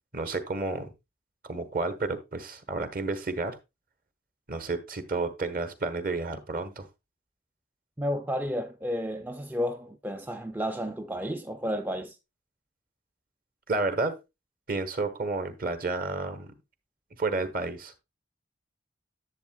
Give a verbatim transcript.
No sé cómo, cómo cuál, pero pues habrá que investigar. No sé si tú tengas planes de viajar pronto. Me gustaría, eh, no sé si vos pensás en playa en tu país o fuera del país. La verdad, pienso como en playa mm, fuera del país.